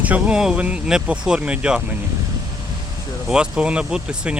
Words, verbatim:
Чому ви не по формі одягнені? У вас повинна бути синя